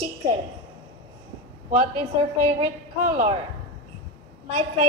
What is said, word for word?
Chicken. What is your favorite color? My favorite